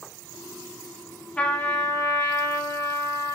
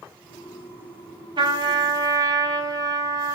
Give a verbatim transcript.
(no speech)